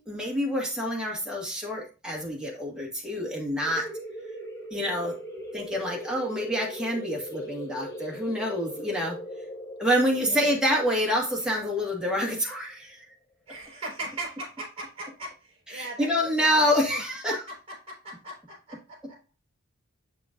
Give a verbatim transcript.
maybe we're selling ourselves short as we get older too, and not, you know, thinking like, oh, maybe I can be a flipping doctor. Who knows, you know? But when you say it that way, it also sounds a little derogatory. You don't know.